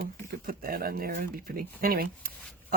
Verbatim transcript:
You could put that on there. It'd be pretty. Anyway.